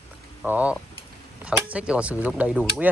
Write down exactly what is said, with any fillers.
Đó, thắng xích còn sử dụng đầy đủ nguyên.